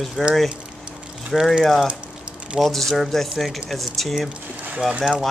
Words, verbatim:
It was very, it was very uh, well deserved, I think, as a team. Uh, Matt